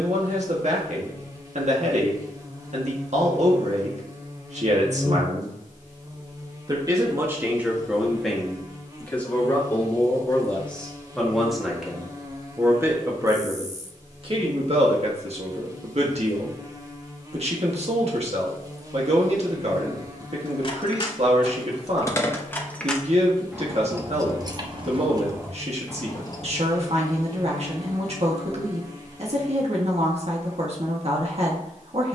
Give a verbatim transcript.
When one has the backache, and the headache, and the all-over ache, she added, smiling, there isn't much danger of growing vain because of a ruffle more or less on one's nightgown, or a bit of bright ribbon. Katie rebelled against this order a good deal, but she consoled herself by going into the garden and picking the prettiest flowers she could find to give to Cousin Helen the moment she should see her. Sure of finding the direction in which both would lead, as if he had ridden alongside the horseman without a head,